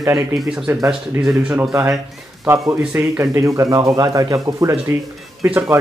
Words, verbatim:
ten eighty P सबसे best resolution होता है, तो आपको इसे ही कंटिन्यू करना होगा ताकि आपको फुल एच डी पिक्चर